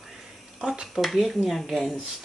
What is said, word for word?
Odpowiednia gęstość